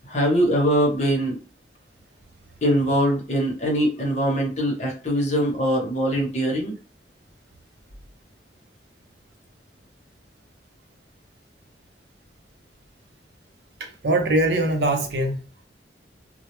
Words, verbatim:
Have you ever been involved in any environmental activism or volunteering? Not really on a large scale,